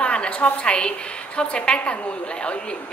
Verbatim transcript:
บ้านนะชอบใช้ชอบใช้แป้งตางูอยู่แล้ว